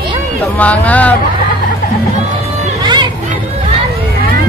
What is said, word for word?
Semangat.